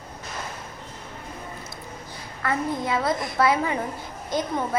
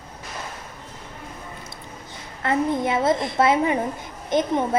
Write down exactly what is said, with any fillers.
आम्ही यावर उपाय म्हणून एक मोबाईल